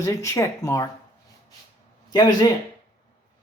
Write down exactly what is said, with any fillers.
was a check mark. That was it.